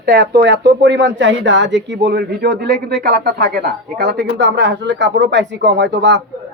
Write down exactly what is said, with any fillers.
এত এত পরিমাণ চাহিদা যে কি বলবেন, ভিডিও দিলে কিন্তু এই কালারটা থাকে না। এই কালারটা কিন্তু আমরা আসলে কাপড়ও পাইছি কম, হয়তো বা